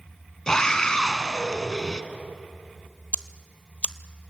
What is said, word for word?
(no speech)